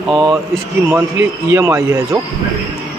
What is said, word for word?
और इसकी monthly E M आई है जो